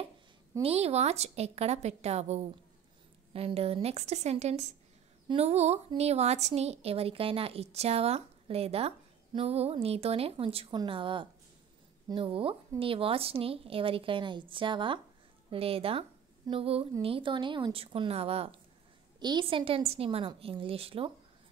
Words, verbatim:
నీ వాచ్ ఎక్కడ పెట్టావు? అండ్ నెక్స్ట్ సెంటెన్స్, నువ్వు నీ వాచ్ని ఎవరికైనా ఇచ్చావా లేదా నువ్వు నీతోనే ఉంచుకున్నావా? నువ్వు నీ వాచ్ని ఎవరికైనా ఇచ్చావా లేదా నువ్వు నీతోనే ఉంచుకున్నావా? ఈ సెంటెన్స్ని మనం ఇంగ్లీష్లో